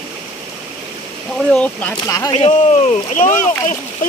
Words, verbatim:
Ayo, pelan-pelan ayo. Ayo, ayo, ayo.